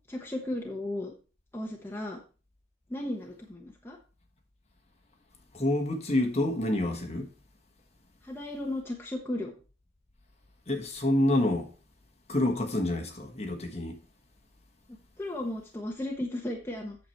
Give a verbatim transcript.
着色料を合わせたら何になると思いますか？鉱物油と何を合わせる？肌色の着色料。え、そんなの黒勝つんじゃないですか、色的に。黒はもうちょっと忘れていただいて、あの